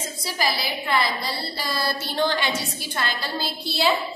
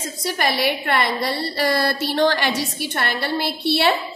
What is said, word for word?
सबसे पहले ट्रायंगल तीनों एजेस की ट्रायंगल मेक की है